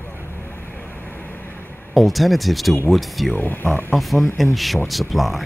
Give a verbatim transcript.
Alternatives to wood fuel are often in short supply.